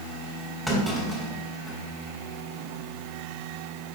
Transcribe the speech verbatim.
(no speech)